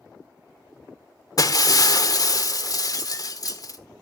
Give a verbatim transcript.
(no speech)